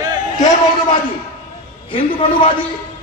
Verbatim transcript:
কে মৌলবাদী? হিন্দু মৌলবাদী